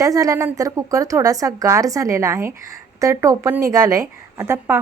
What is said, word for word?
शिट्ट्या झाल्यानंतर कुकर थोडासा गार झालेला आहे, तर टोपण निघालं आहे. आता पाहू